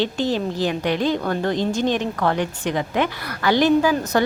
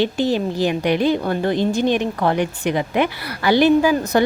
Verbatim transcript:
A T M ಗಿ ಅಂತೇಳಿ ಒಂದು ಇಂಜಿನಿಯರಿಂಗ್ ಕಾಲೇಜ್ ಸಿಗುತ್ತೆ. ಅಲ್ಲಿಂದ ಸ್ವಲ್ಪ